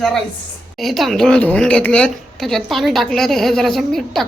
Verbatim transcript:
rice हे तांदूळ धुवून घेतलेत, त्याच्यात पाणी टाकलं, हे जरासं मीठ टाक